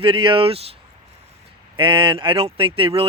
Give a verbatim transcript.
videos, and I don't think they really